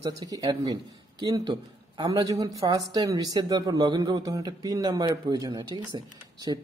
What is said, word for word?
যাচ্ছে কি অ্যাডমিন, কিন্তু আমরা যখন ফার্স্ট টাইম রিসেট দেওয়ার পর লগ ইন করবো তখন একটা পিন নাম্বারের প্রয়োজন হয়, ঠিক আছে। সেই